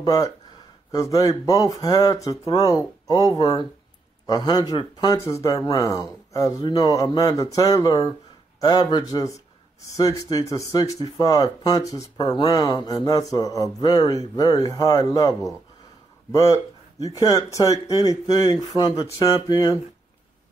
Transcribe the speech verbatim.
back because they both had to throw over a hundred punches that round. As you know, Amanda Taylor averages sixty to sixty-five punches per round, and that's a, a very, very high level. But you can't take anything from the champion.